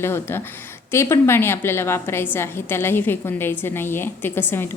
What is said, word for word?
होतं ते पण पाणी आपल्याला वापरायचं आहे, त्यालाही फेकून द्यायचं नाही आहे. ते कसं मी